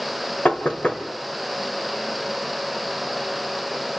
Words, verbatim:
(no speech)